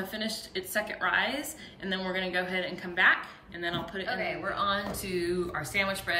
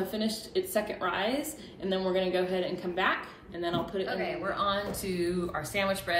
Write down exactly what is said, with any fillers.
Finished its second rise, and then we're gonna go ahead and come back, and then I'll put it okay, in. Okay, we're on to our sandwich bread.